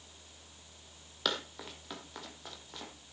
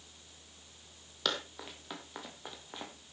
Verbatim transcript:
(no speech)